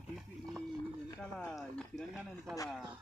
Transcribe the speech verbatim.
ఈ వెనకాల ఈ తెలంగాణ వెనకాల